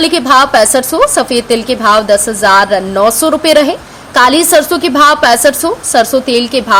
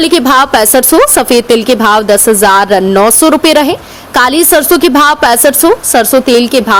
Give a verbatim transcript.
के भाव पैंसठ सौ, सफेद तिल के भाव दस हजार नौ सौ रुपए रहे। काली सरसों के भाव पैंसठ सौ, सरसों तेल के भाव